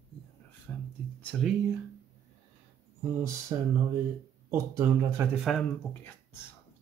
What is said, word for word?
femtiotre. Och sen har vi åttahundratrettiofem och ett.